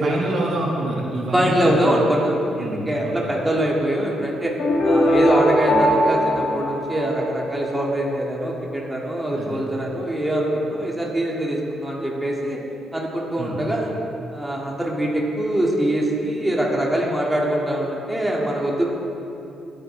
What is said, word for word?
మైండ్‌లో అవుదాం అనుకున్నారు. ఈ మైండ్‌లో అవుదాం అనుకున్నాను. ఎందుకే ఎట్లా పెద్దోళ్ళు అయిపోయాం. ఇప్పుడంటే ఆహ్, ఏదో ఆటగాడితనం ఇంకా చిన్నప్పటి నుంచి రకరకాల సాఫ్ట్‌వేర్ ఇంజినియరనో, క్రికెటరనో, సోల్జరనో ఏయో అనుకున్నాం. ఈసారి సీరియస్‌గా తీసుకుందాం అని చెప్పేసి అనుకుంటూ ఉండగా ఆహ్, అందరూ బీటెక్కు, సీఎస్‌కి రకరకాలయి మాట్లాడుకుంటా ఉంటుంటే మనకొద్దు